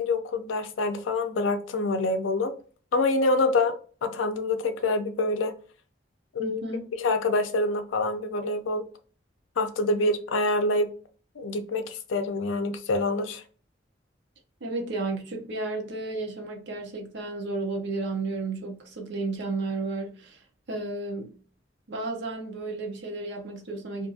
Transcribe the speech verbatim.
okul derslerde falan bıraktım voleybolu. Ama yine ona da atandığımda tekrar bir böyle Hı hı. iş arkadaşlarımla falan bir voleybol haftada bir ayarlayıp gitmek isterim. Yani güzel olur. Evet ya, küçük bir yerde yaşamak gerçekten zor olabilir, anlıyorum. Çok kısıtlı imkanlar var. Ee, Bazen böyle bir şeyler yapmak istiyorsun ama